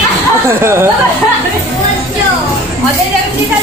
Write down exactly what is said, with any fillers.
O,